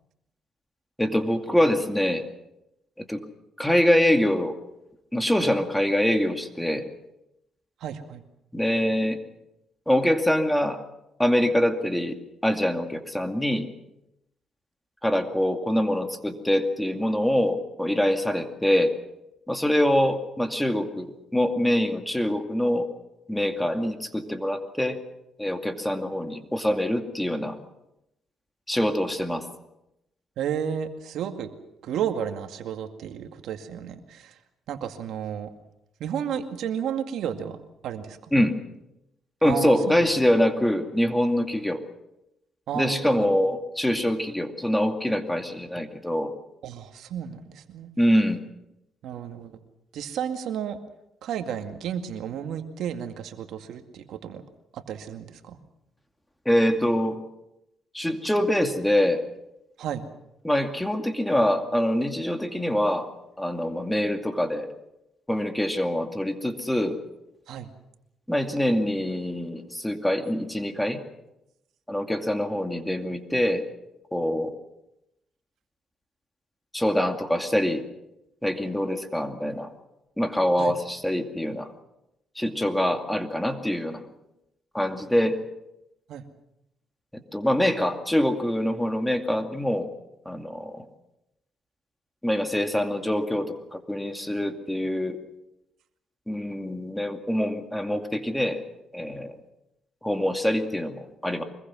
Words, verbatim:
えっと、僕はですね、えっと、海外営業の、商社の海外営業をして、はいはい。で、まあお客さんがアメリカだったり、アジアのお客さんに、からこう、こんなものを作ってっていうものをこう依頼されて、まあ、それを、まあ、中国も、メインを中国のメーカーに作ってもらって、えーお客さんの方に納めるっていうような仕事をしてます。えー、すごくグローバルな仕事っていうことですよね。なんかその、日本の、一応日本の企業ではあるんですか？うん。うん、ああー、そう。外そうなんです。資ではなく、日本の企業。で、しかああ、なるほど。も、中小企業。そんな大きな会社じゃないけど、ああ、そうなんですね。うん。なるほど、なるほど。実際にその、海外に、現地に赴いて何か仕事をするっていうこともあったりするんですか？えっと、出張ベースで、はい。まあ、基本的には、あの、日常的には、あの、まあ、メールとかでコミュニケーションは取りつつ、はい。まあ、一年に数回、一、二回、あの、お客さんの方に出向いて、こう、商談とかしたり、最近どうですかみたいな、まあ、顔合はい。わせしたりっていうような出張があるかなっていうような感じで、はい。えっと、まあ、メーカー、中国の方のメーカーにも、あの、まあ、今生産の状況とか確認するっていう、うん、ね、目目的で、えー訪問したりっていうのもあります。